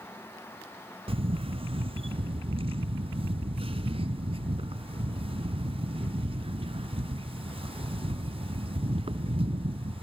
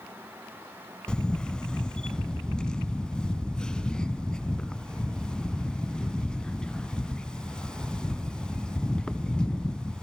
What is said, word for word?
(no speech)